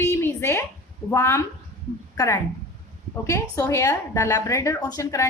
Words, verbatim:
Stream is a warm current. Okay, so here the Labrador Ocean current